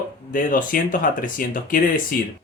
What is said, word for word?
de doscientos a trescientos. Quiere decir